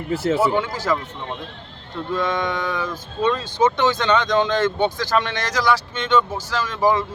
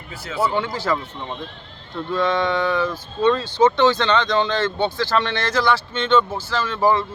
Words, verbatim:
বেশি আছে, অনেক বেশি আফসোস ছিল আমাদের। তো স্কোরটা হয়েছে না, যেমন এই বক্সের সামনে নেই, এই যে লাস্ট মিনিট বক্সের সামনে বল